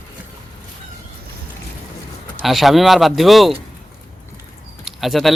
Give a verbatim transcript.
আর শামিম আর বাদ দিব? আচ্ছা তাহলে